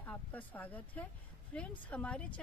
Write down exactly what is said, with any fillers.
आपका स्वागत है। फ्रेंड्स, हमारे